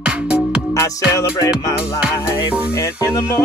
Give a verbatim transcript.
I celebrate my life, and in the morning